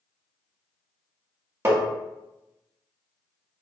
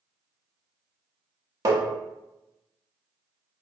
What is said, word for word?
(no speech)